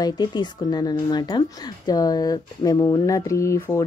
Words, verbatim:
అయితే తీసుకున్నాను అనమాట. మేము ఉన్న త్రీ ఫోర్